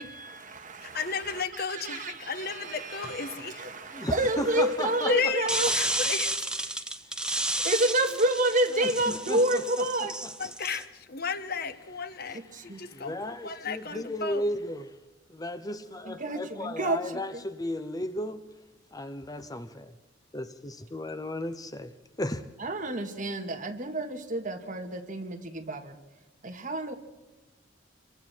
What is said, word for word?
I never let go, Jack. I never let go, Izzy. Oh, please don't let go. There's enough room on this dang door. Come on. Oh my gosh. One leg, one leg. She just gonna put one leg on the boat. Illegal. That just F Y I, that should be illegal, and that's unfair. That's just what I wanted to say. I don't understand that. I never understood that part of the thing, Majiggy Bobber. Like, how in the